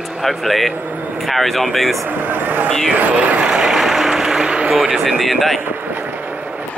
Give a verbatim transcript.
hopefully it carries on being this beautiful, gorgeous Indian day.